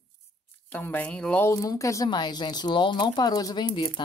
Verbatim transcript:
Também, LOL nunca é demais, gente. LOL não parou de vender, tá?